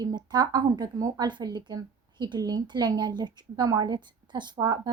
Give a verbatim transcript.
መታ አሁን ደግሞ አልፈልግም ሂድልኝ ትለኛለች በማለት ተስፋ